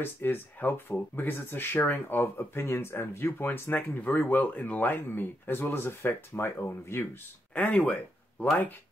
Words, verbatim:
is helpful because it's a sharing of opinions and viewpoints, and that can very well enlighten me as well as affect my own views. Anyway, like,